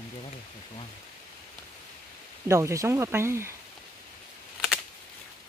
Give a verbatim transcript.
đổ cho chúng vào ba